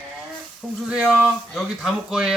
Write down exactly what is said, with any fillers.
송 주세요. 여기 담을 거예요.